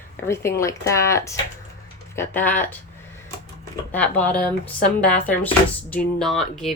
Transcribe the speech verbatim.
everything like that. Got that. That bottom. Some bathrooms just do not give